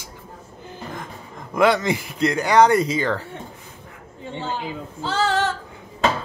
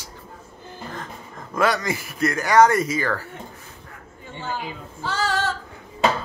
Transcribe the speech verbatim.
Let me get out of here. Uh,